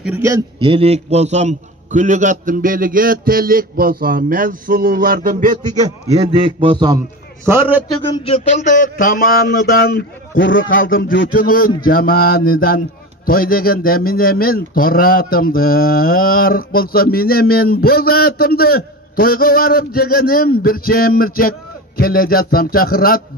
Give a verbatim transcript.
Kirgen elek bolsam, külük attım belige telek bolsam, men sululardım betige yedek bolsam. Sarı tügüm jıtıldı tamanıdan, kuru kaldım juçunun jamanıdan. Toy degende mine men toratımdı, arık bolsa mine men bozatımdı. Toyga varıp jegenim bir çemirçek, kele jatsam çakırat